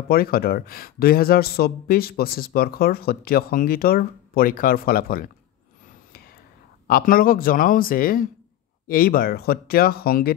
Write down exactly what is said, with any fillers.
পৰিষদৰ দুই হাজাৰ চৌব্বিছ পঁচিছ বৰ্ষৰ সত্ৰীয় সংগীতৰ পৰীক্ষাৰ ফলাফল আপোনালোকক জনাও যে এইবাৰ সত্ৰীয়া সংগীত